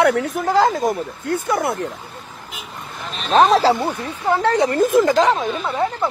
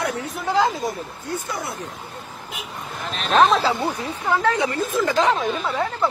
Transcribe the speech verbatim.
අර මිනිසුන්ට ගහන්නේ කොහොමද? සීස් කරනවා කියලා. නාම තමු සීස් කරන්න ඇවිල්ලා මිනිසුන්ට ගහනවා. එහෙම බෑනේ.